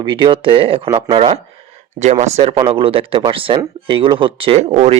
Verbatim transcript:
ভিডিওতে এখন আপনারা যে মাছের পোনাগুলো দেখতে পাচ্ছেন এইগুলো হচ্ছে ওরি